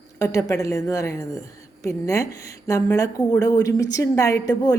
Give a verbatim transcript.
ഒറ്റപ്പെടൽ എന്ന് പറയുന്നത്. പിന്നെ നമ്മളെ കൂടെ ഒരുമിച്ചുണ്ടായിട്ട് പോലും